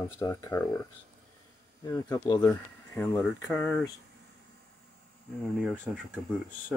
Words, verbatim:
Comstock Car Works. And a couple other hand-lettered cars. And a New York Central caboose. So